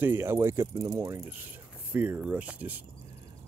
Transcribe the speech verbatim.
tell you, I wake up in the morning, just fear rush just